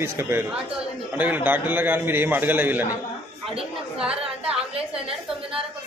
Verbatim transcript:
తీసుకుపోయారు అంటే వీళ్ళు డాక్టర్లు కానీ మీరు ఏం అడగలే వీళ్ళని? అడిగిన సార్ అంటే అంబులెన్స్ అయినాడు తొమ్మిదిన్నరకు